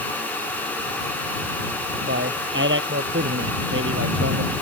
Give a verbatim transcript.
Sorry, I had actual prison maybe like twelve.